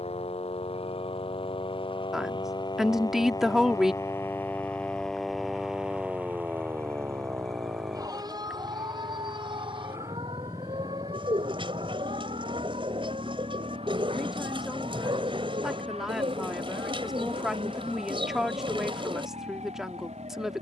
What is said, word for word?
And indeed the whole region. Three times over. Like the lion, however, it was more frightened than we and charged away from us through the jungle. Some of it